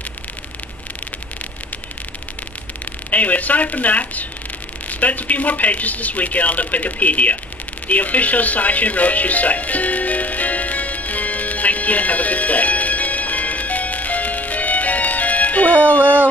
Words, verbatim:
Anyway, aside from that, expect a few more pages this weekend on the Wikipedia, the official Science and Roadshow site. Thank you and have a good day. Well, well.